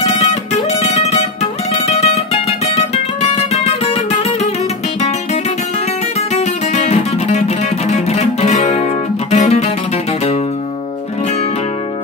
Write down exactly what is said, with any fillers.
(no speech)